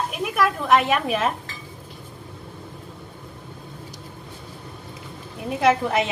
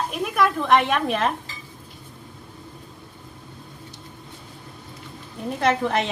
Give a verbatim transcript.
Ini kaldu ayam ya. Ini kaldu ayam.